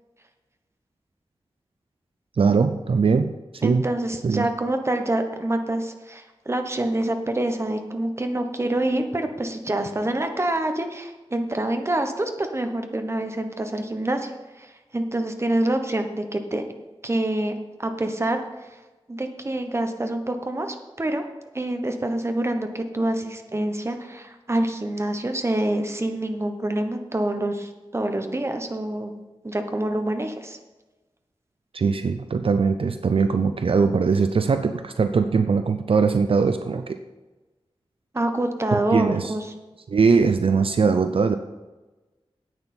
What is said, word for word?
Claro, también, sí. Entonces Es- ya como tal ya matas la opción de esa pereza de como que no quiero ir, pero pues si ya estás en la calle, entrado en gastos, pues mejor de una vez entras al gimnasio. Entonces tienes la opción de que te, que a pesar de que gastas un poco más, pero eh, estás asegurando que tu asistencia al gimnasio se dé sin ningún problema todos los, todos los días o ya como lo manejes. sí, sí, totalmente. Es también como que algo para desestresarte, porque estar todo el tiempo en la computadora sentado es como que no Agotador, tienes. José. Sí, es demasiado agotador.